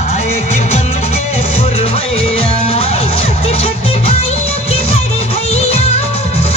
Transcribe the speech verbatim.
आएगी बन के पुरवैया, छोटे छोटे भाइयों के बड़े भैया।